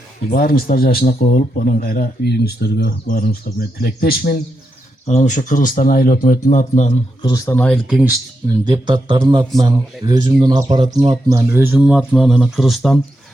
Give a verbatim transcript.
Barыңızдар жашына коюлуп, анан кайра үйүңүздөргө барыңыздар менен тилектешмин. Анан ушу Кыргызстан айыл өкмөтүнүн атынан, Кыргызстан айыл кеңешинин депутаттарынын атынан, өзүмдүн аппаратымдын атынан, өзүмдүн атынан, анан Кыргызстан